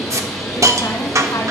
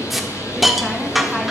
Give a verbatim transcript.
(no speech)